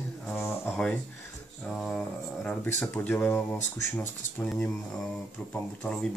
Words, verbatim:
Ahoj. Rád bych se podělil o zkušenost s plněním pro Pambutanový